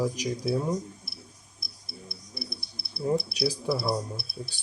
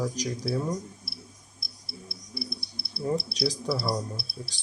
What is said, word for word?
датчик диму. От чиста гама.